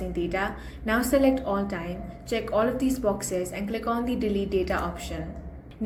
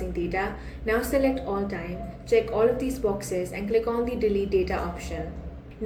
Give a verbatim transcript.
data. Now select all time, check all of these boxes and click on the delete data option.